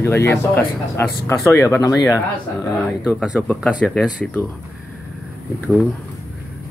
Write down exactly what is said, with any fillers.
Juga ya bekas as, kaso ya apa namanya ya, uh, itu kaso bekas ya guys, itu itu